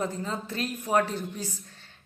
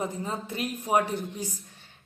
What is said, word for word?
பார்த்தீங்கன்னா three forty rupees